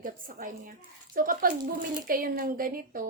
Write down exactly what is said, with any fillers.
sa kanya. So kapag bumili kayo ng ganito,